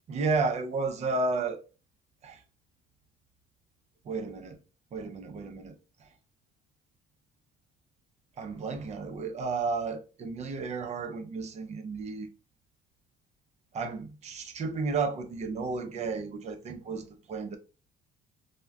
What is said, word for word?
Yeah, it was. Uh, wait a minute. Wait a minute. Wait a minute. I'm blanking on it. Wait, Uh, Amelia Earhart went missing in the. I'm stripping it up with the Enola Gay, which I think was the plane that.